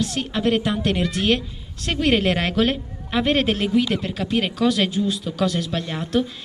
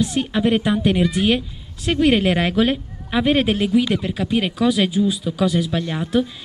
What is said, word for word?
avere tante energie, seguire le regole, avere delle guide per capire cosa è giusto, cosa è sbagliato